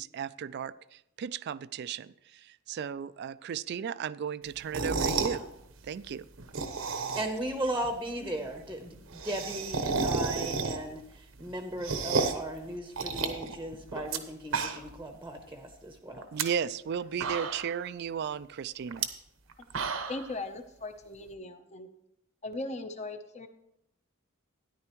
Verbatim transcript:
After Dark pitch competition. So, uh, Christina, I'm going to turn it over to you. Thank you. And we will all be there, De Debbie and I and members of our News for the Ages by Rethinking Vision Club podcast as well. Yes, we'll be there cheering you on, Christina. Thank you. I look forward to meeting you, and I really enjoyed hearing